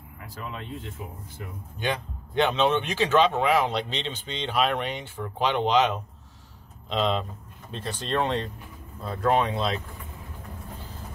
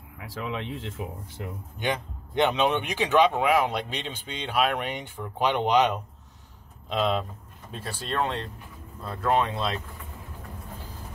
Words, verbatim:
That's all I use it for. So yeah, yeah. No, you can drop around like medium speed, high range for quite a while, um, because you're only uh, drawing like